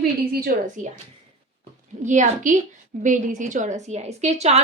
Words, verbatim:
बेडीसी चौरसिया, ये आपकी बेडीसी चौरसिया। इसके चार